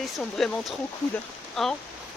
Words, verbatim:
Ils sont vraiment trop cool, hein.